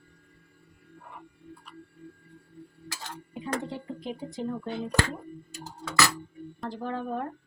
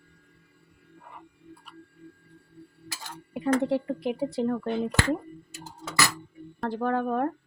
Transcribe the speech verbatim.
এখান থেকে একটু কেটে চিহ্ন করে নিচ্ছি মাঝ বরাবর